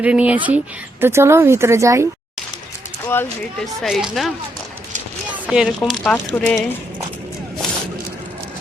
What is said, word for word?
করে নিয়েছি, তো চলো ভিতরে যাই। ওয়াল হেরিটেজ সাইড না, এরকম পাথরে